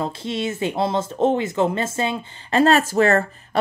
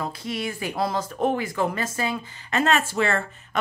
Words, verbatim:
keys. They almost always go missing, and that's where